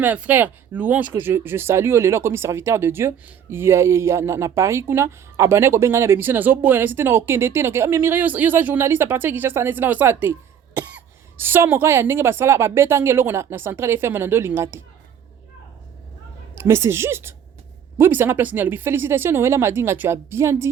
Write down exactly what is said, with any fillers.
Un frère louange que je, je salue le comme serviteur de Dieu il y a il y a na Paris kuna abane ko benga na bémission na zo boya c'était na okende te na mais Mireille yo za journaliste à partir de Kinshasa na na osate somo ka ya ndenge basala ba betange loko na na centrale F M na ndo lingati mais c'est juste oui bisanga place ni félicitations Noëlla Madinga tu as bien dit